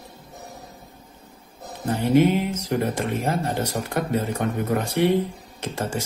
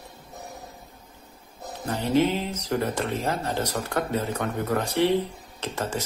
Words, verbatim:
Nah, ini sudah terlihat ada shortcut dari konfigurasi. Kita tes